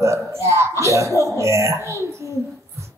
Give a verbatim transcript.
Ya. Ya.